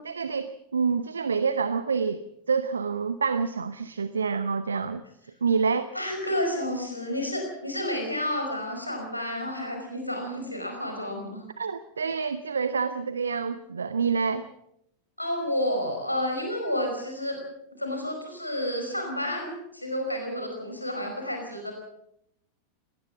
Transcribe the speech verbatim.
对对对，嗯，就是每天早上会折腾半个小时时间，然后这样子。你嘞？八个小时，你是你是每天要早上上班，然后还要提早起来化妆吗？对，基本上是这个样子的。你嘞？啊，我呃，因为我其实怎么说，就是上班，其实我感觉我的同事好像不太值得